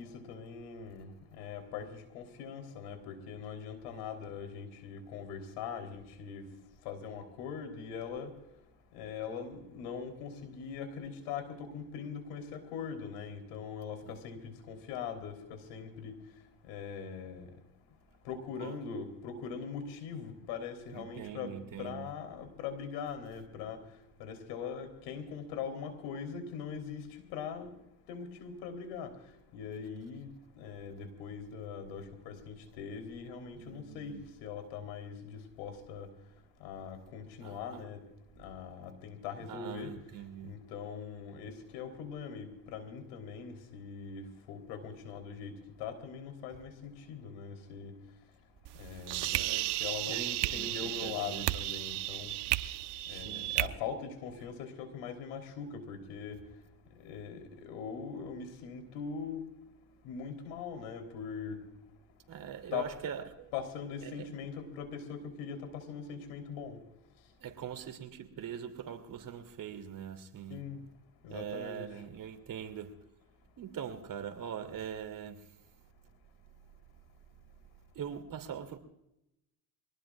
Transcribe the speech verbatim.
Isso também é a parte de confiança, né? Porque não adianta nada a gente conversar, a gente fazer um acordo e ela, ela não conseguir acreditar que eu estou cumprindo com esse acordo, né? Então ela fica sempre desconfiada, fica sempre é, procurando, procurando motivo, parece realmente para brigar, né? Pra, parece que ela quer encontrar alguma coisa que não existe para ter motivo para brigar. E aí, é, depois da, da última conversa que a gente teve, realmente eu não sei se ela está mais disposta a continuar, ah, né, a, a tentar resolver. Ah, então, esse que é o problema. E para mim também, se for para continuar do jeito que está, também não faz mais sentido, né? Se, é, se ela não entendeu o meu lado também. Então, é, a falta de confiança acho que é o que mais me machuca, porque É, eu, eu me sinto muito mal, né, por é, eu tá acho que é, passando esse é, sentimento para a pessoa que eu queria estar tá passando um sentimento bom. É como se sentir preso por algo que você não fez, né, assim. Sim, exatamente. É, eu entendo. Então, cara, ó, é... eu passava por